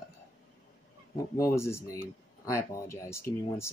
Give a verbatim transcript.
what was his name? I apologize. Give me one second.